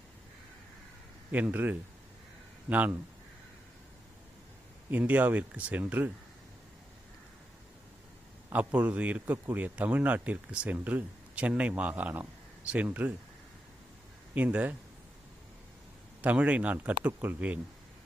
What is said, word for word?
என்று நான் இந்தியாவிற்கு சென்று அப்பொழுது இருக்கக்கூடிய தமிழ்நாட்டிற்கு சென்று சென்னை மாகாணம் சென்று இந்த தமிழை நான் கற்றுக்கொள்வேன்